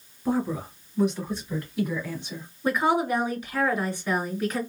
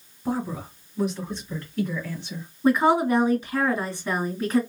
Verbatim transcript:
Barbara, was the whispered, eager answer. We call the valley Paradise Valley because